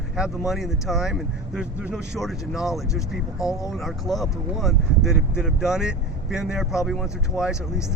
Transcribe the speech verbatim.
have the money and the time, and there's there's no shortage of knowledge. There's people all over our club, for one, that have, that have done it, been there probably once or twice, or at least